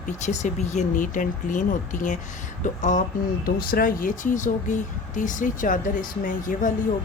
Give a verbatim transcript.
पीछे से भी ये नीट एंड क्लीन होती हैं। तो आप दूसरा ये चीज़ हो गई। तीसरी चादर इसमें ये वाली होगी।